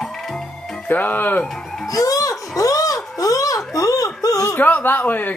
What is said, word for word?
Go! Just go that way again.